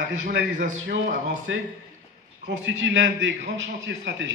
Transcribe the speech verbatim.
La régionalisation avancée constitue l'un des grands chantiers stratégiques.